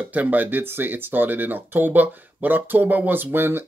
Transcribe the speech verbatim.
September, I did say it started in October, but October was when